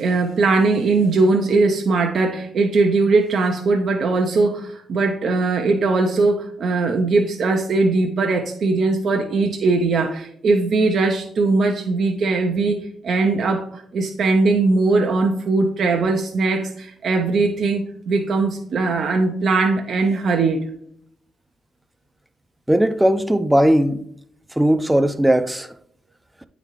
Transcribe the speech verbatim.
uh, planning in zones is smarter. It reduces transport, but also but uh, it also uh, gives us a deeper experience for each area. If we rush too much, we can we end up spending more on food, travel, snacks. Everything becomes pla- unplanned and hurried. When it comes to buying fruits or snacks,